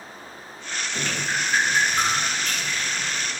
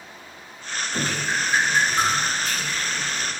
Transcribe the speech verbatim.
(no speech)